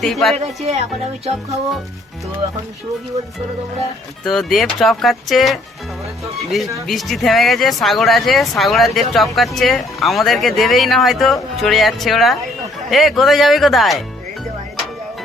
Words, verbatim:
এখন আমি চপ খাবো। তো এখন শুভ কি বলতে শোনো তোমরা। তো দেব চপ খাচ্ছে, বৃষ্টি থেমে গেছে, সাগর আছে, সাগর আর দেব চপ খাচ্ছে। আমাদেরকে দেবেই না, হয়তো চলে যাচ্ছে ওরা। এ কোথায় যাবি কোথায়?